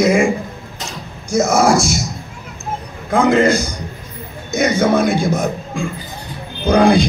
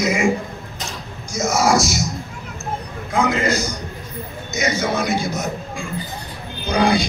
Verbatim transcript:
कि आज कांग्रेस एक जमाने के बाद पुरानी